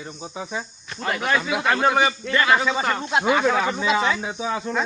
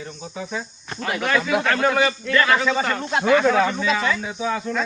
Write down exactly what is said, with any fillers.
এরকম কথা আছে